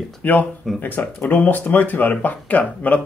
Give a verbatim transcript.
Ja, mm. exakt. Och då måste man ju tyvärr backa. Men att